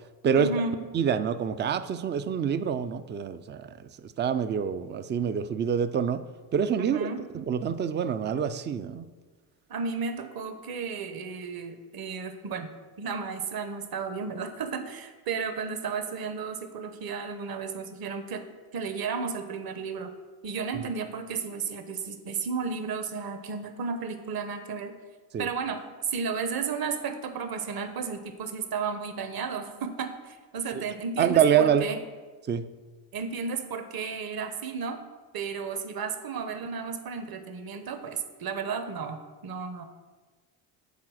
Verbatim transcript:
pero es Ujú. parecida, ¿no? Como que, ah, pues es un, es un libro, ¿no? Pues, o sea, es- está medio así, medio subido de tono, pero es un libro, Ujú. entonces, por lo tanto es bueno, ¿no? Algo así, ¿no? A mí me tocó que, eh, eh, bueno, la maestra no estaba bien, ¿verdad? Pero cuando estaba estudiando psicología, alguna vez nos dijeron que, que leyéramos el primer libro. Y yo no entendía por qué se decía que es pésimo libro, o sea, ¿qué onda con la película? Nada que ver. Pero Sí, bueno, si lo ves desde un aspecto profesional, pues el tipo sí estaba muy dañado. O sea, sí. te entiendes Ándale, por ándale. qué Sí, entiendes por qué era así, ¿no? Pero si vas como a verlo nada más por entretenimiento, pues la verdad no, no, no.